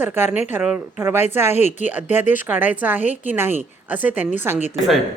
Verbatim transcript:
सरकारने ठरव ठरवायचं आहे की अध्यादेश काढायचा आहे की नाही असे त्यांनी सांगितले.